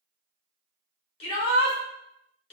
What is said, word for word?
Get off!